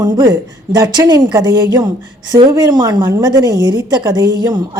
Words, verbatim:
முன்பு தட்சனின் கதையையும் சிவபெருமான் மன்மதனை எரித்த கதையையும்